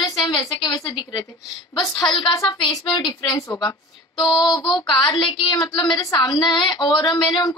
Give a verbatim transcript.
Same वैसे के वैसे दिख रहे थे, बस हल्का सा फेस में डिफरेंस होगा। तो वो कार लेके मतलब मेरे सामने है और मैंने उनको